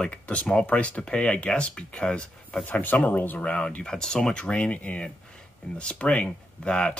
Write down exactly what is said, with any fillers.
like the small price to pay, I guess, because by the time summer rolls around, you've had so much rain in in the spring that